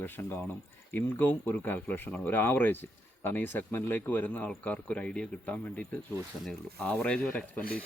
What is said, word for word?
Calculation കാണും, ഇൻകവും ഒരു calculation കാണും, ഒരു ആവറേജ്. കാരണം ഈ സെഗ്മെൻറ്റിലേക്ക് വരുന്ന ആൾക്കാർക്ക് ഒരു ഐഡിയ കിട്ടാൻ വേണ്ടിയിട്ട് ചോദിച്ചതേ ഉള്ളൂ. ആവറേജ് ഒരു എക്സ്പെൻഡിച്ചർ